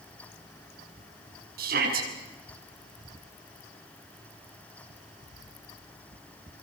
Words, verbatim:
Shit.